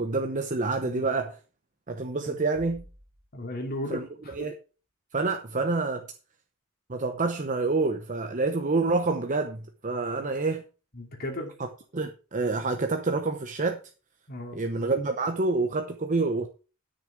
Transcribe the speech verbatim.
قدام الناس اللي قاعده دي بقى هتنبسط يعني الله في يقول. الجمله دي. فانا فانا ما توقعتش انه هيقول، فلقيته بيقول رقم بجد، فانا ايه انت كاتب؟ حطيت آه، كتبت الرقم في الشات اه من غير ما ابعته، وخدت كوبي